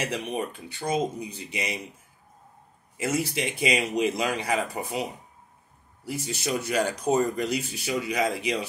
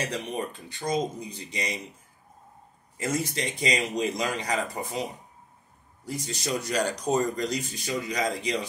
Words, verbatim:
the more controlled music game, at least that came with learning how to perform. At least it showed you how to choreograph. At least it showed you how to get on